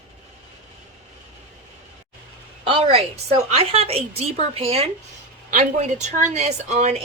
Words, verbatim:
All right, so I have a deeper pan. I'm going to turn this on